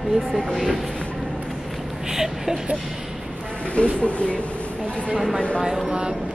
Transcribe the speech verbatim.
Basically, basically, I just found my bio lab.